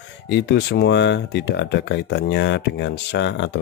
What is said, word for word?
Itu semua tidak ada kaitannya dengan sah atau